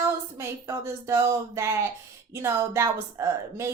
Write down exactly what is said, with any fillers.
else may felt as though that, you know, that was uh, maybe